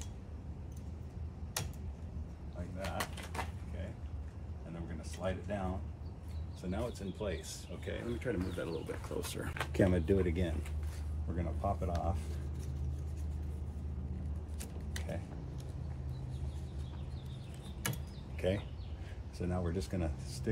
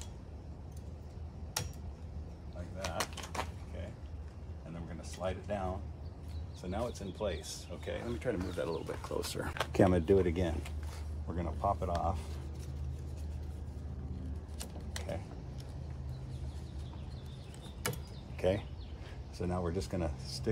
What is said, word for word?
like that, okay? And then we're gonna slide it down. So now it's in place, okay? Let me try to move that a little bit closer. Okay, I'm gonna do it again. We're gonna pop it off. Okay. Okay, so now we're just gonna stick